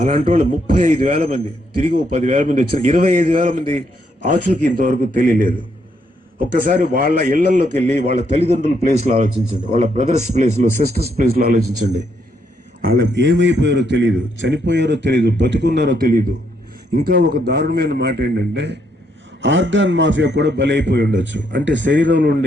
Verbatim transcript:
అలాంటి వాళ్ళు ముప్పై ఐదు వేల మంది తిరిగి పదివేల మంది వచ్చారు. ఇరవై ఐదు వేల మంది ఆచూకీ ఇంతవరకు తెలియలేదు. ఒక్కసారి వాళ్ళ ఇళ్లలోకి వెళ్ళి వాళ్ళ తల్లిదండ్రుల ప్లేస్లో ఆలోచించండి, వాళ్ళ బ్రదర్స్ ప్లేస్లో, సిస్టర్స్ ప్లేస్లో ఆలోచించండి. వాళ్ళు ఏమైపోయారో తెలియదు, చనిపోయారో తెలియదు, బతుకున్నారో తెలియదు. ఇంకా ఒక దారుణమైన మాట ఏంటంటే ఆర్గాన్ మాఫియా కూడా బలైపోయి ఉండొచ్చు. అంటే శరీరంలో ఉండే